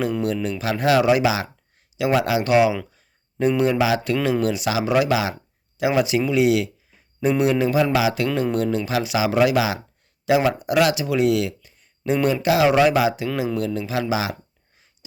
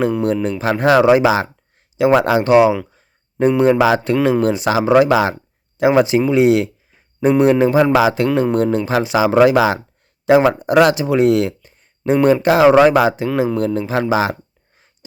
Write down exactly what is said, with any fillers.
หนึ่งหมื่นหนึ่งพันห้าร้อยบาทจังหวัดอ่างทอง หนึ่งหมื่น บาทถึง หนึ่งหมื่นสามร้อย บาทจังหวัดสิงห์บุรี หนึ่งหมื่นหนึ่งพัน บาทถึง หนึ่งหมื่นหนึ่งพันสามร้อย บาทจังหวัดราชบุรี หนึ่งหมื่นเก้าร้อย บาทถึง หนึ่งหมื่นหนึ่งพัน บาท